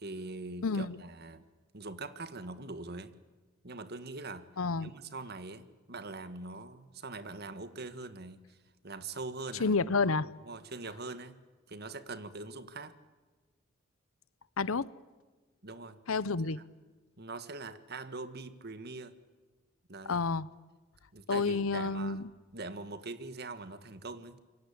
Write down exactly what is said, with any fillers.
thì kiểu Ừ. là dùng cáp cắt là nó cũng đủ rồi ấy. Nhưng mà tôi nghĩ là Ờ, nếu mà sau này ấy, bạn làm nó sau này bạn làm ok hơn này, làm sâu hơn chuyên à, nghiệp hơn à? đúng rồi, chuyên nghiệp hơn ấy, thì nó sẽ cần một cái ứng dụng khác. Adobe Đúng rồi, hay ông dùng gì? nó sẽ là Adobe Premiere đấy. Ờ, Tại vì tôi để mà ừm, để mà một cái video mà nó thành công ấy